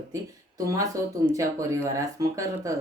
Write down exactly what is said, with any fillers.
तुम्हा सो तुमच्या परिवारास मकर